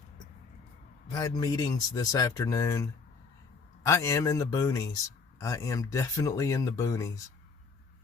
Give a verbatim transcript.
I've had meetings this afternoon. I am in the boonies. I am definitely in the boonies.